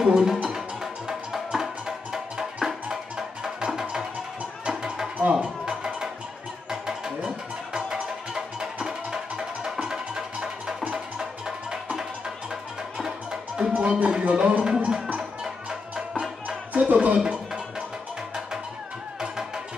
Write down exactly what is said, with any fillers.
A. Nie? Ipò ọmọ ènìyàn lọ́rùn kú. Ṣé tòótọ́ ni?